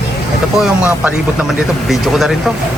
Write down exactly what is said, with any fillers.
Ito po yung mga palibot naman dito. Video ko na rin to.